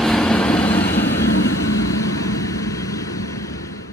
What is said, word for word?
(no speech)